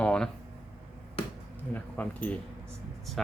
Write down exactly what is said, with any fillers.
อนะนี่นะความถี่